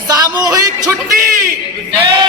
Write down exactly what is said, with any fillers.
सामूहिक छुट्टी